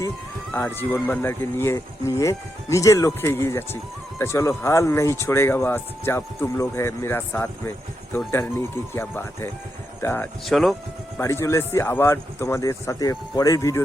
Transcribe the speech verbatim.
আর জীবন ভান্ডারকে নিয়ে নিয়ে নিজের লক্ষ্যে এগিয়ে যাচ্ছি। তা চলো, হাল नहीं छोड़ेगा बस जब तुम लोग है मेरा साथ में, तो डरने की क्या बात है। তা চলো, বাড়ি চলে এসেছি। আবার তোমাদের সাথে পরের ভিডিও